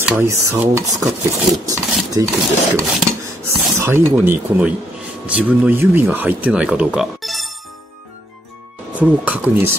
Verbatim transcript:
スライサーを使ってこう切っていくんですけど、最後にこの自分の指が入ってないかどうか、これを確認し